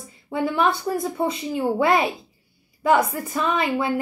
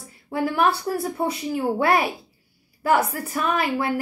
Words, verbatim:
when the masculines are pushing you away. That's the time when